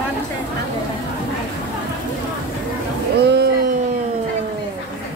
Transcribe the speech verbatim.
Uh.